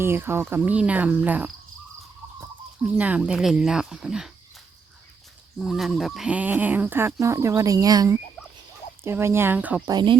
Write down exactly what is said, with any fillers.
นี่เขากับมีน้ำแล้วมีน้ำได้เล่นแล้วนะมือนั่นแบบแห้งคักเนาะจะว่าได้ย่างจะว่ายางเขาไปใน